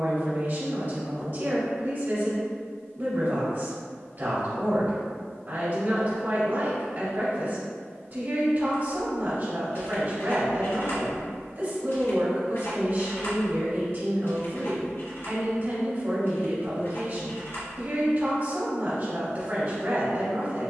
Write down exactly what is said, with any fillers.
For more information or to volunteer, please visit LibriVox dot org. I did not quite like, at breakfast, to hear you talk so much about the French bread at all. This little work was finished in the year eighteen oh three and intended for immediate publication. To hear you talk so much about the French bread at North